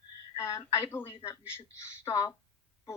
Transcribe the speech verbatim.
Um, I believe that we should stop